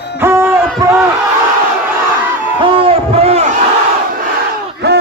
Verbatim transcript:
Help!